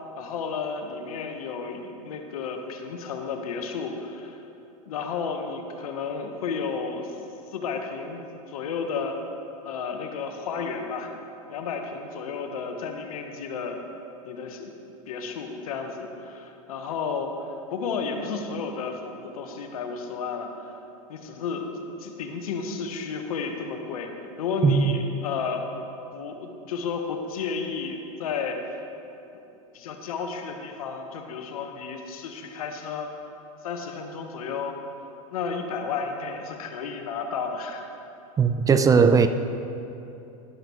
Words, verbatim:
然后呢，里面有那个平层的别墅，然后你可能会有四百平左右的呃那个花园吧，两百平左右的占地面积的你的别墅这样子。然后不过也不是所有的房子都是一百五十万了，你只是临近市区会这么贵。如果你呃不就说不介意在比较郊区的地方，就比如说离市区开车三十分钟左右，那一百万应该也是可以拿到的。嗯，就是会